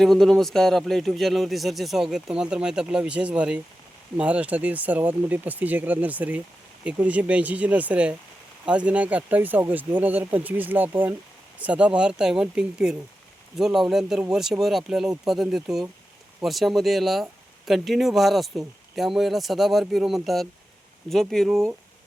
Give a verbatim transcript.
बंधू नमस्कार, आपल्या यूट्यूब चॅनलवरती सरचे स्वागत। तुम्हाला तर माहीत आपला विशेष भारी महाराष्ट्रातील सर्वात मोठी पस्तीस एकरात नर्सरी एकोणीसशे ब्याऐंशीची नर्सरी आहे। आज दिनांक अठ्ठावीस ऑगस्ट दोन हजार पंचवीसला आपण सदाबहार तायवान पिंक पेरू जो लावल्यानंतर वर्षभर आपल्याला उत्पादन देतो, वर्षामध्ये याला कंटिन्यू बहार असतो, त्यामुळे याला सदाबहार पेरू म्हणतात। जो पेरू